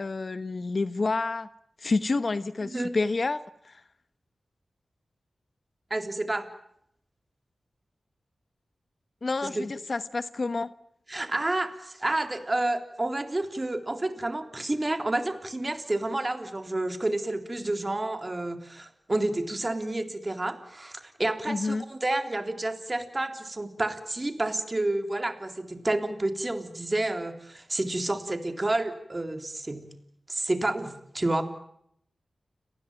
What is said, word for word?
euh, les voies futures dans les écoles mmh. supérieures. Elle se sépare. Non, Parce je veux que... dire, ça se passe comment? Ah, ah euh, on va dire que, en fait, vraiment primaire, on va dire primaire, c'était vraiment là où genre, je, je connaissais le plus de gens, euh, on était tous amis, et cetera. Et après, mm-hmm. secondaire, il y avait déjà certains qui sont partis parce que, voilà, quoi, c'était tellement petit, on se disait, euh, si tu sors de cette école, euh, c'est, c'est pas ouf, tu vois.